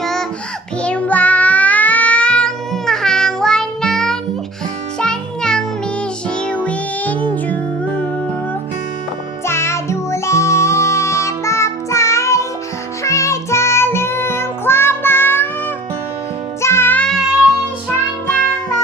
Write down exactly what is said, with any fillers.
เธอผิดหวังห่างวันนั้นฉันยังมีชีวิตอยู่จะดูแลปลอบใจให้เธอลืมความหลังใจฉันยัง